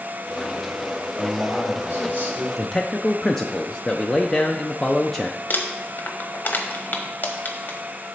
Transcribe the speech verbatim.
The technical principles that we lay down in the following chapter.